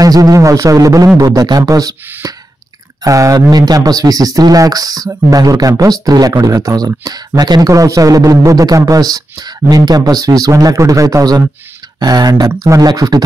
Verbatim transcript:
Science engineering also available in both the campus. Uh, main campus fees is three lakhs, Bangalore campus three lakh twenty-five thousand. Mechanical also available in both the campus. Main campus fees one lakh twenty-five thousand and one lakh fifty thousand.